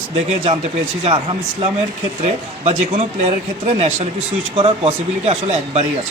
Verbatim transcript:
দেখে জানতে পেরেছি যে আরহাম ইসলামের ক্ষেত্রে বা যে কোনো প্লেয়ারের ক্ষেত্রে ন্যাশনালিটি সুইচ করার পসিবিলিটি আসলে একবারই আছে।